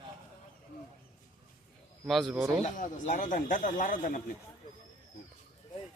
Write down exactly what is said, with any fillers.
মাছ বড় লারা দেন দাদা লারা দেন আপনি